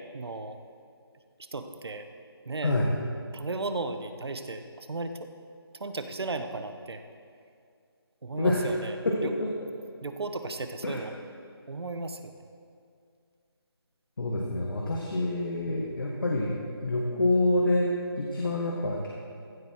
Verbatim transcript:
の人ってね、はい、食べ物に対してそんなにと頓着してないのかなって思いますよね旅行とかしててそういうの思いますよね。そうですね、私やっぱり旅行で一番やっぱ